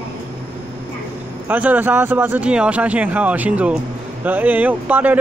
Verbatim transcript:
拍摄的三二四八次经由山线看好新竹的 A M U 八六六。